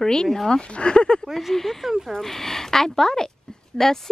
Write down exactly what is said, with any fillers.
green, no? Where'd you get them from? I bought it. The